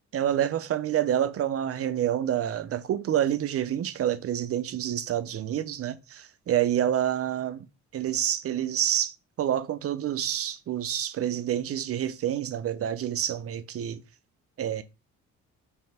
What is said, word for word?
ela leva a família dela para uma reunião da, da cúpula ali do G vinte, que ela é presidente dos Estados Unidos, né? E aí ela, eles, eles colocam todos os presidentes de reféns, na verdade, eles são meio que